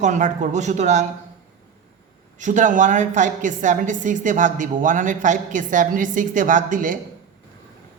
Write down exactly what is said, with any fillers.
Convert করব। সুতরাং সুতরাং ওয়ান হান্ড্রেড ফাইভকে সেভেন্টি সিক্স দিয়ে ভাগ দিব। ওয়ান হান্ড্রেড ফাইভকে সেভেন্টি সিক্স দিয়ে ভাগ দিলে